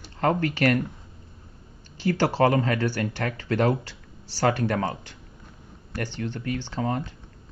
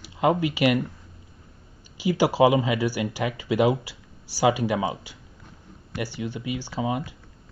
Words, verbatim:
how we can keep the column headers intact without sorting them out. Let's use the previous command.